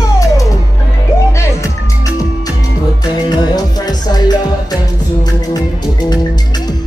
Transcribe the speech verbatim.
Hey. But tell all your friends I love them too.